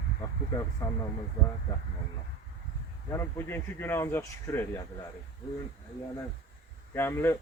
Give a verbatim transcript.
Bax, bu qəbristanlığımızda dəfn olunur. Yəni, bugünkü günə ancaq şükür eləyə bilərik. Bugün, yəni, qəmli